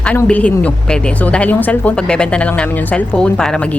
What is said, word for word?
anong bilhin nyo, pwede. So, dahil yung cellphone, pagbebenta na lang namin yung cellphone para mag